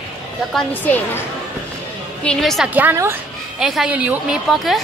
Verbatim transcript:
Dat kan niet zijn. Hè. Oké, nu is dat Jano. En ik ga jullie ook meepakken.